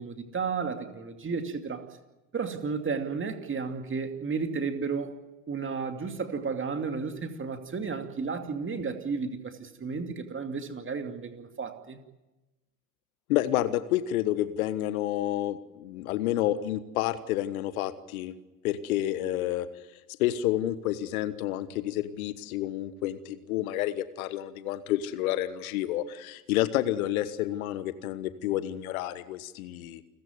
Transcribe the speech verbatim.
comodità, la tecnologia, eccetera. Però secondo te non è che anche meriterebbero una giusta propaganda e una giusta informazione anche i lati negativi di questi strumenti che però invece magari non vengono fatti? Beh, guarda, qui credo che vengano, mhmm, almeno in parte vengano fatti, perché, ehm, spesso comunque si sentono anche di servizi comunque in T V, magari che parlano di quanto il cellulare è nocivo. In realtà credo è l'essere umano che tende più ad ignorare questi